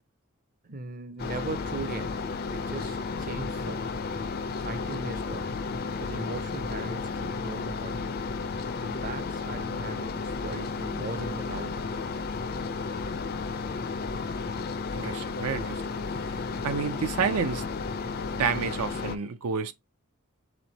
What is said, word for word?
Mm, never truly ended. It just changed from scientific story to emotional narratives to global comedy. And that's, I think, I think is what wasn't about. Interesting, very interesting. I mean, the silence damage often goes